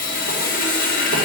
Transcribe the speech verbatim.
(no speech)